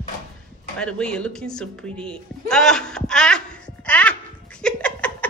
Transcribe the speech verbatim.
By the way, you're looking so pretty. Ah, ah, ah.